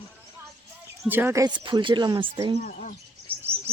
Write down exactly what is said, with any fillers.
જો ગાઈસ ફૂલ કેટલા મસ્ત હે.